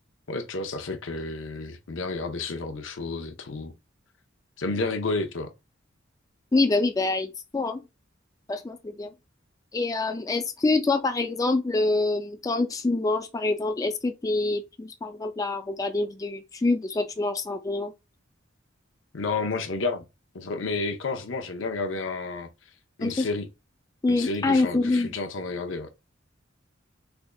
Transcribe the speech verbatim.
Ouais, tu vois, ça fait que j'aime bien regarder ce genre de choses et tout. J'aime bien rigoler, tu vois. Oui, bah oui, bah il faut, hein. Franchement, c'est bien. Et euh, est-ce que toi, par exemple, euh, quand tu manges, par exemple, est-ce que tu es plus, par exemple, à regarder une vidéo YouTube ou soit tu manges sans rien? Non, moi je regarde. Mais quand je mange, j'aime bien regarder un, Un une truc. série. Une Hmm. série que Ah, je une suis en- que je suis série. déjà en train de regarder, ouais.